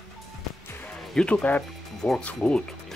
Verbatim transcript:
YouTube app works good.